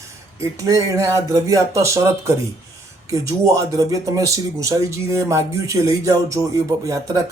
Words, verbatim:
એટલે એણે આ દ્રવ્ય આપતા શરત કરી કે જુઓ, આ દ્રવ્ય તમે શ્રી ગુંસાઈજીને માગ્યું છે, લઈ જાઓ છો, એ યાત્રા